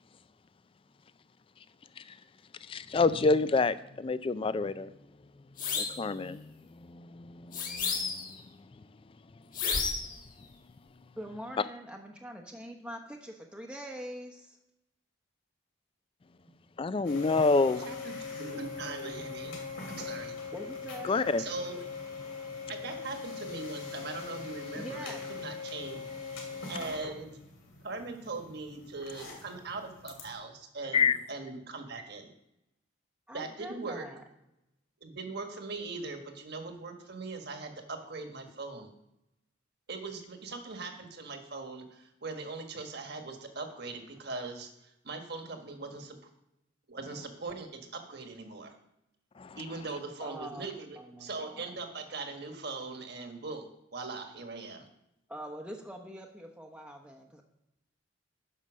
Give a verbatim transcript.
Oh, Jill, you're back. I made you a moderator. And Carmen. Good morning. I've been trying to change my picture for three days. I don't know. Go ahead. So that happened to me one time. I don't know if you remember. Yeah. I could not change. And Carmen told me to come out of Clubhouse and, and come back in. That didn't work. It didn't work for me either, but you know what worked for me is I had to upgrade my phone. It was, something happened to my phone where the only choice I had was to upgrade it because my phone company wasn't wasn't supporting its upgrade anymore, even though the phone was new. So end up, I got a new phone and boom, voila, here I am. Uh, well, this is going to be up here for a while then.